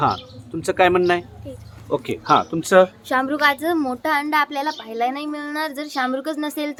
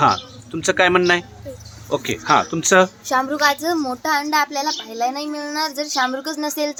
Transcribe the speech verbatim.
हां, तुमचं काय म्हणणं आहे? ओके, हां, तुमचं? शामरुगाचं मोठं अंडा आपल्याला पाहायला नाही मिळणार जर शामरुकच नसेल